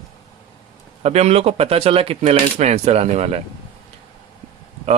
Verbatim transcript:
अभी हम लोग को पता चला कितने लाइन्स में आंसर आने वाला है।